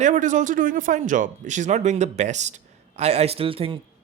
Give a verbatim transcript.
Abbott is also doing a fine job. She's not doing the best. I, I still think